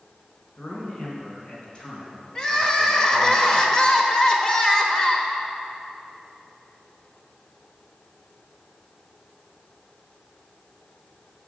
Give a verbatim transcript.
The Roman emperor at the time